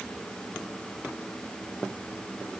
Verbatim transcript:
(no speech)